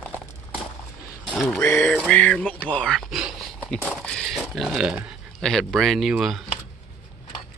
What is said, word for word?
A rare, rare Mopar. uh, they had brand new uh,